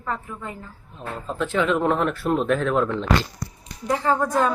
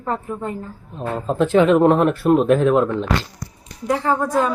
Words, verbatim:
পাত্র পাই না। ও আপনার চেহারাটা মনে হয় অনেক সুন্দর, দেখাতে পারবেন নাকি? দেখাবো যে